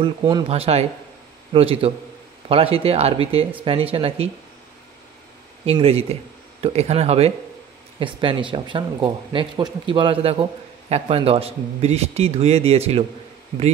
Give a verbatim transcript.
কোন ভাষায় রচিত? ফরাসিতে, আরবিতে, স্প্যানিশে নাকি ইংরেজিতে? তো এখানে হবে স্প্যানিশ, অপশান গ। নেক্সট প্রশ্ন কী বলা আছে দেখো, এক পয়েন্ট দশ, বৃষ্টি ধুয়ে দিয়েছিল।